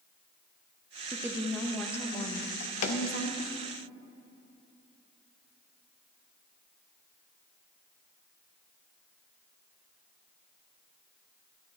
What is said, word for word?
Picadinho watermelon. Enzyme.